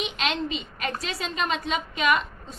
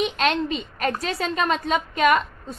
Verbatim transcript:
N B, adjacent का मतलब क्या,